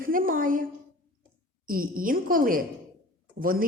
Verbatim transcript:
немає. І інколи вони